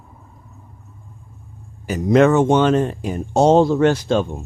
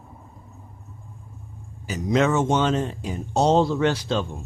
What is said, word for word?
and marijuana and all the rest of them.